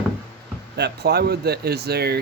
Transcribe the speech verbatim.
that plywood that is there